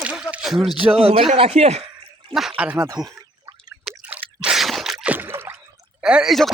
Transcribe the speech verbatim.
সূর্য মোবাইলটা রাখিয়ে না আর না থাম এই